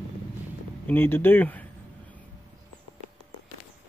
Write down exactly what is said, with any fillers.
you need to do.